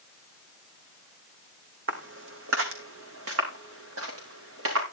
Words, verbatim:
(no speech)